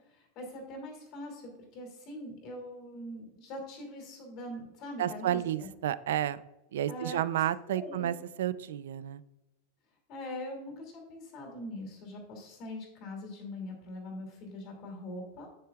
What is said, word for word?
Vai ser até mais fácil, porque assim eu já tiro isso da sabe, Da da sua lista. lista, é. E aí você É, já mata e gostei. começa seu dia, né. É, eu nunca tinha pensado nisso, eu já posso sair de casa de manhã para levar meu filho já com a roupa.